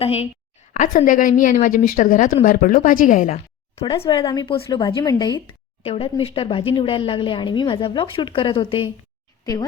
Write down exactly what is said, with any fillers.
आहे. आज संध्याकाळी मी आणि माझे मिस्टर घरातून बाहेर पडलो भाजी घ्यायला. थोड्याच वेळात आम्ही पोचलो भाजी मंडईत. तेवढ्यात मिस्टर भाजी निवडायला लागले आणि मी माझा व्लॉग शूट करत होते. तेव्हा